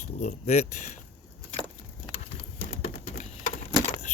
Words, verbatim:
a little bit.